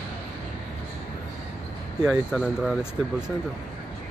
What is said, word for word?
Y ahí está la entrada del Staples Center.